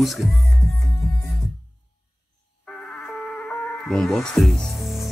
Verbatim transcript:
Música. Boombox três.